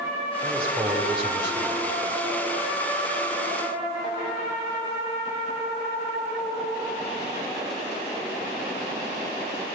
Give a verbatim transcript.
Let us call it a resolution.